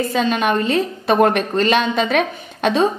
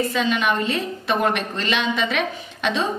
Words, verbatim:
ಬೇಸನ್ನ ನಾವು ಇಲ್ಲಿ ತಗೊಳ್ಬೇಕು. ಇಲ್ಲ ಅಂತಂದ್ರೆ ಅದು